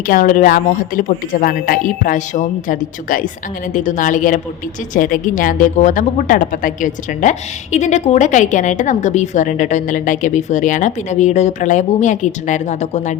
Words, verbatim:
ുള്ളൊരു വ്യാമോഹത്തിൽ പൊട്ടിച്ചതാണ് കേട്ടോ. ഈ പ്രാവശ്യവും ചതിച്ചു ഗൈസ്. അങ്ങനെ എന്ത് ചെയ്തു, നാളികേരം പൊട്ടിച്ച് ചിരകി ഞാൻ ദേ ഗോതമ്പ് പുട്ട് അടപ്പത്താക്കി വെച്ചിട്ടുണ്ട്. ഇതിൻ്റെ കൂടെ കഴിക്കാനായിട്ട് നമുക്ക് ബീഫ് കറി ഉണ്ട് കേട്ടോ. ഇന്നലെ ഉണ്ടാക്കിയ ബീഫ് കറിയാണ്. പിന്നെ വീടൊരു പ്രളയഭൂമി ആക്കിയിട്ടുണ്ടായിരുന്നു, അതൊക്കെ ഒന്ന്